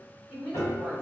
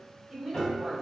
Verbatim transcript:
Immunity works.